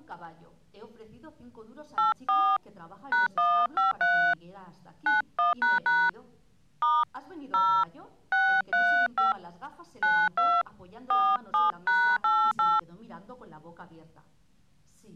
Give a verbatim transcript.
caballo. He ofrecido cinco duros al chico que trabaja en los establos para que me guiara hasta aquí y me he venido. ¿Has venido a caballo? El que no se limpiaba las gafas se levantó apoyando las manos en la mesa y se me quedó mirando con la boca abierta.